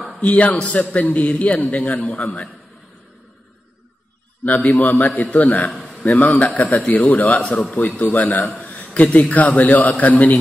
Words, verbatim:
yang sependirian dengan Muhammad. Nabi Muhammad itu nak memang tak kata tiru dak serupa itu bana ketika beliau akan meninggal.